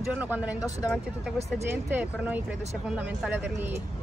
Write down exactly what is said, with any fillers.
Il giorno quando le indosso davanti a tutta questa gente, per noi credo sia fondamentale averli